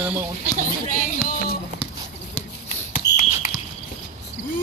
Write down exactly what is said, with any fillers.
naman.